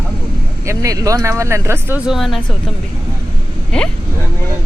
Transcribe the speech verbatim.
એમને લોનાવાલા રસ્તો જોવાના છો તમે હે